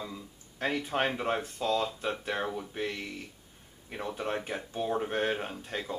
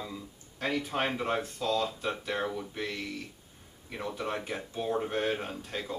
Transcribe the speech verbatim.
Um, any time that I've thought that there would be, you know, that I'd get bored of it and take up